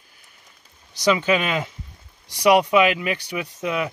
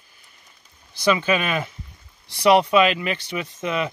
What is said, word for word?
some kind of sulfide mixed with uh,